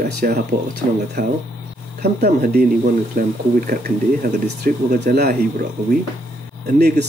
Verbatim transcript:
Asia hapo otnong gathau khamtam hadin ingon klem covid kat khande ha district wa jala hi bro kawi ane